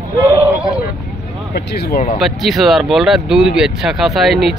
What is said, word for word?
पच्चीस बोल रहा पच्चीस हजार बोल रहा है। दूध भी अच्छा खासा है, नीचे